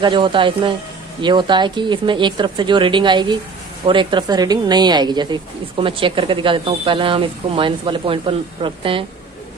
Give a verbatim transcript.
का जो होता है इसमें ये होता है कि इसमें एक तरफ से जो रीडिंग आएगी और एक तरफ से रीडिंग नहीं आएगी। जैसे इसको मैं चेक करके दिखा देता हूँ। पहले हम इसको माइनस वाले पॉइंट पर रखते हैं